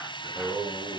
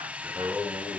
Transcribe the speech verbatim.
Oh.